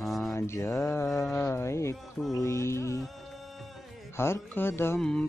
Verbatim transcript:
कहाँ जाए कोई, हर कदम